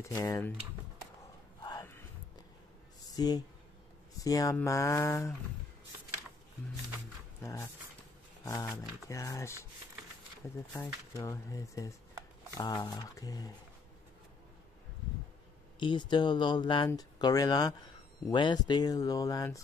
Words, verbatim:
天，是是吗？嗯啊啊 my gosh， What the fuck is this？ 啊 ，OK。East Lowland Gorilla， West Lowland